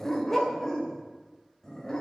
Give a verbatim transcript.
(no speech)